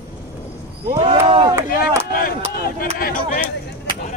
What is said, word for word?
ओ